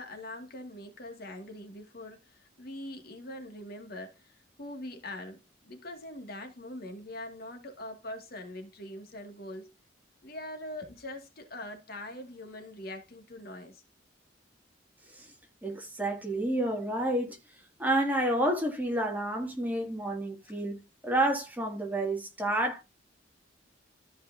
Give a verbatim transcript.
Alarm can make us angry before we even remember who we are, because in that moment we are not a person with dreams and goals. We are uh, just a tired human reacting to noise. Exactly, you're right. And I also feel alarms make morning feel rushed from the very start.